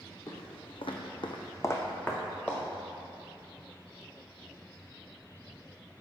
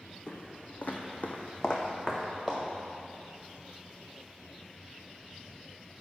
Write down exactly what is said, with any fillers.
(no speech)